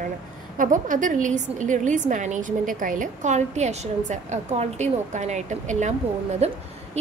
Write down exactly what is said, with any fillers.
അപ്പം അത് release release മാനേജ്മെൻറ്റിൻ്റെ കയ്യിൽ ക്വാളിറ്റി അഷുറൻസ് ക്വാളിറ്റി നോക്കാനായിട്ടും എല്ലാം പോകുന്നതും